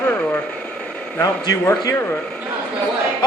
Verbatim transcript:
Or now, do you work here? Or? No, it's my wife.